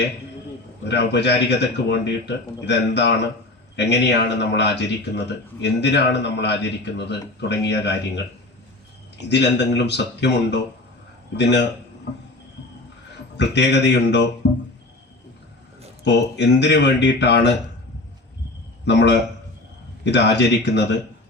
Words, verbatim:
ഒരു ഔപചാരികതയ്ക്ക് വേണ്ടിയിട്ട് ഇതെന്താണ്, എങ്ങനെയാണ് നമ്മൾ ആചരിക്കുന്നത്, എന്തിനാണ് നമ്മൾ ആചരിക്കുന്നത് തുടങ്ങിയ കാര്യങ്ങൾ, ഇതിലെന്തെങ്കിലും സത്യമുണ്ടോ, ഇതിന് പ്രത്യേകതയുണ്ടോ, ഇപ്പോൾ എന്തിനു വേണ്ടിയിട്ടാണ് നമ്മൾ ഇത് ആചരിക്കുന്നത്,